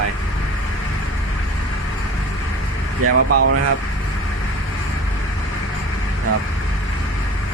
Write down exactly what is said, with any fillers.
อย่ามาเบานะครับครับ